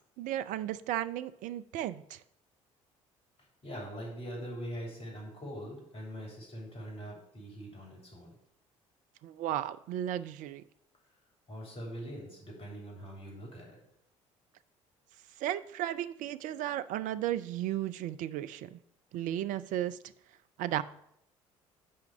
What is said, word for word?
Their understanding intent. Yeah, like the other way I said I'm cold, and my assistant turned up the heat on its own. Wow, luxury. Or surveillance, depending on how you look at it. Self driving features are another huge integration. Lane assist, adapt